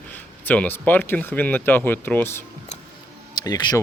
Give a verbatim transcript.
Це у нас паркінг, він натягує трос. Якщо